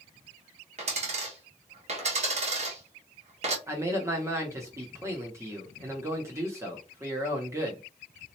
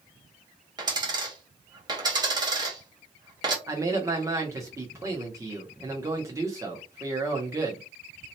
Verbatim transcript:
I made up my mind to speak plainly to you, and I'm going to do so, for your own good.